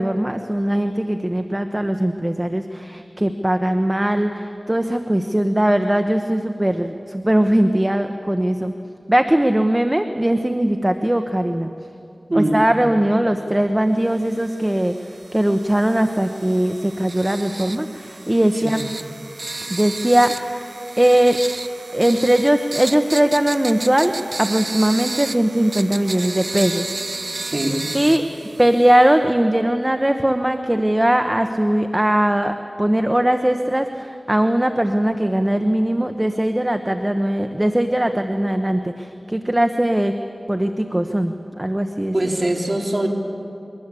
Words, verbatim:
forma son la gente que tiene plata, los empresarios que pagan mal, toda esa cuestión. La verdad yo estoy súper, súper ofendida con eso. Vea que miré un meme bien significativo, Karina. Estaban reunidos los tres bandidos esos que, que lucharon hasta que se cayó la reforma y decía, decía eh, entre ellos, ellos tres ganan mensual aproximadamente ciento cincuenta millones de pesos. Sí. Y pelearon y hundieron una reforma que le iba a, subir, a poner horas extras a una persona que gana el mínimo de seis de la tarde a nueve, de seis de la tarde en adelante. ¿Qué clase de políticos son? Algo así. Pues esos son